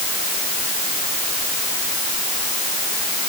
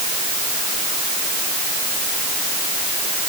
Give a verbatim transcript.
(no speech)